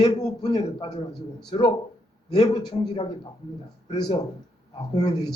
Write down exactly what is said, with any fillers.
내부 분열에 빠져가지고 서로 내부 총질하게 바꿉니다. 그래서 국민들이